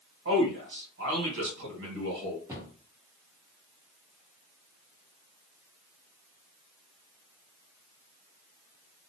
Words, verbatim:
Oh yes, I only just put him into a hole.